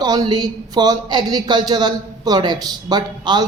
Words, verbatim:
only for agricultural products but also